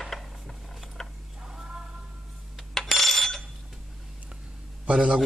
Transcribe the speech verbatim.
Para la